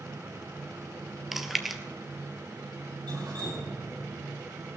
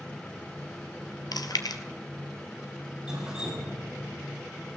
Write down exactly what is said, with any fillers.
(no speech)